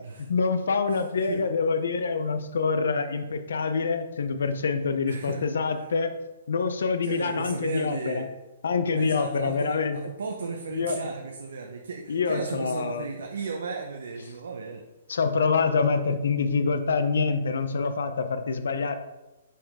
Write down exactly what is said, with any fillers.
Non fa una piega, devo dire, è una score impeccabile, cento per cento di risposte esatte, non solo di Milano, Questo anche di veramente opere, anche di opera, esatto, veramente. molto Io, referenziale questo veramente. Chi, chi io è la tua persona so, preferita? Io, me, medesimo, va bene. ci ho provato a metterti in difficoltà, niente, non ce l'ho fatta a farti sbagliare.